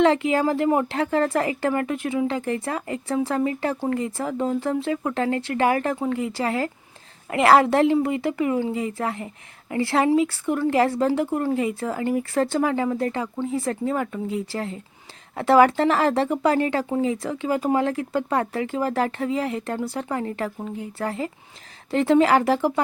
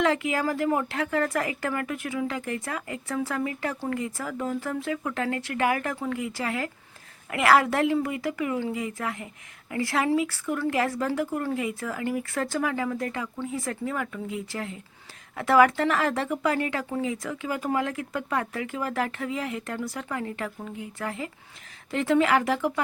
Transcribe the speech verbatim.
की यामध्ये मोठ्या आकाराचा एक टोमॅटो चिरून टाकायचा, एक चमचा मीठ टाकून घ्यायचं, दोन चमचे फुटाण्याची डाळ टाकून घ्यायची आहे आणि अर्धा लिंबू इथं पिळून घ्यायचा आहे आणि छान मिक्स करून गॅस बंद करून घ्यायचं आणि मिक्सरच्या भांड्यामध्ये टाकून ही चटणी वाटून घ्यायची आहे। आता वाटताना अर्धा कप पाणी टाकून घ्यायचं किंवा तुम्हाला कितपत पातळ किंवा दाट हवी आहे त्यानुसार पाणी टाकून घ्यायचं आहे। तर इथं मी अर्धा कप